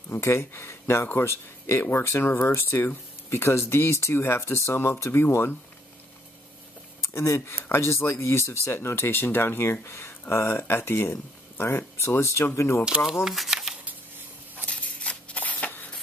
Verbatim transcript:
Okay? Now, of course, it works in reverse too, because these two have to sum up to be one. And then I just like the use of set notation down here uh, at the end. Alright, so let's jump into a problem.